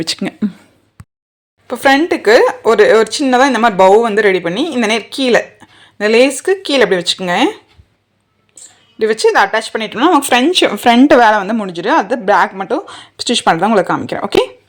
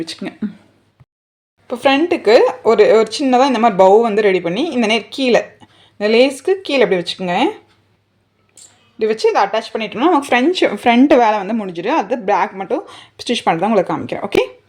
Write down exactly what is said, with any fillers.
வச்சுக்கோங்க. இப்போ ஃப்ரண்ட்டுக்கு ஒரு ஒரு சின்னதாக இந்த மாதிரி பவு வந்து ரெடி பண்ணி இந்த நேர் கீழே இந்த லேஸ்க்கு கீழே இப்படி வச்சுக்கோங்க. இப்படி வச்சு இதை அட்டாச் பண்ணிட்டோம்னா நமக்கு ஃப்ரண்ட் ஃப்ரண்ட் வேலை வந்து முடிஞ்சிடும். அது பேக் மட்டும் ஸ்டிச் பண்ணி தான் உங்களுக்கு காமிக்கிறேன். ஓகே.